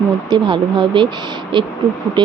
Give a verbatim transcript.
মধ্যে ভালোভাবে একটু ফুটে